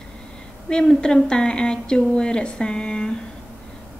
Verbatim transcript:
vì mình trầm tài ai chui rửa xa